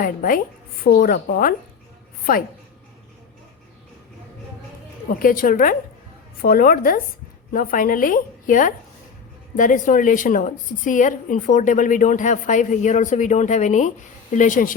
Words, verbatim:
divided by four upon five. Okay children, followed this. Now finally here there is no relation now. See here in four table we don't have five, here also we don't have any relationship.